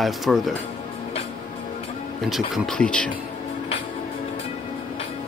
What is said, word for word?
dive further into completion.